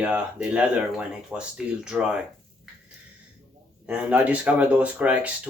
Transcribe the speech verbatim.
uh, the leather when it was still dry. And I discovered those cracks